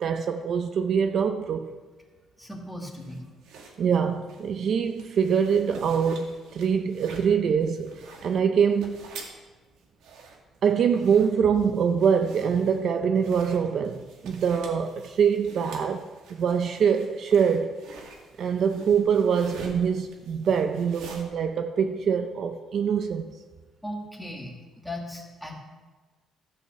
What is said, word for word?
That's supposed to be a dog proof. Supposed to be. Yeah, he figured it out three three days, and I came I came home from uh, work and the cabinet was open. The treat bag was sh- shared, and the Cooper was in his bed looking like a picture of innocence. Okay, that's ac-